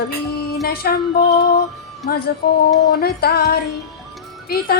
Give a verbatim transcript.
Wien Shambho मज कोण तारी पिता